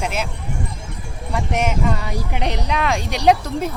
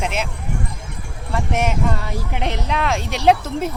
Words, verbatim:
ಮತ್ತು ಈ ಕಡೆ ಎಲ್ಲ ಇದೆಲ್ಲ ತುಂಬಿ